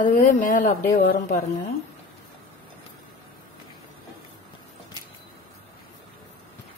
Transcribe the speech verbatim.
அதுவே மேல அப்படியே வரும் பாருங்க.